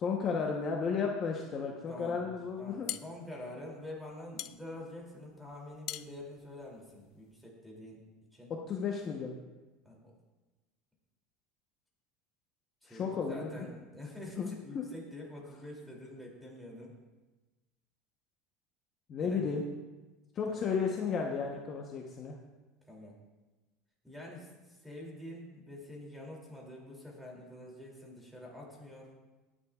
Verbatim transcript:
Son kararım ya. Böyle yapma işte bak. Son Tamam, kararımız tamam. bu. Son kararın ve bana Charles Jackson'ın tahmini bir değerini söyler misin? Yüksek dediğin için. otuz beş milyon. Ben o- Şey, Şok oldum. Zaten yüksek deyip otuz beş dedin, beklemiyordum. Ne bileyim. Çok söyleyesim geldi yani Nicholas Jackson'ı. Tamam. Yani sevdiğin ve seni yanıltmadığı bu sefer Nicholas Jackson dışarı atmıyor.